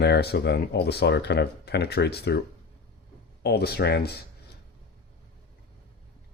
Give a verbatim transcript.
there, so then all the solder kind of penetrates through all the strands